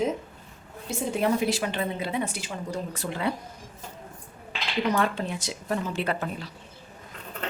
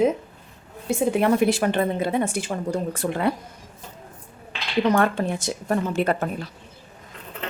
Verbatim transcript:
பிசுறு தெரியாமல் ஃபினிஷ் பண்ணுறதுங்கிறத நான் ஸ்டிச் பண்ணும்போது உங்களுக்கு சொல்கிறேன். இப்போ மார்க் பண்ணியாச்சு. இப்போ நம்ம அப்படியே கட் பண்ணிடலாம்.